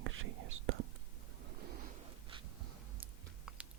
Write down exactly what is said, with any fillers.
she has done.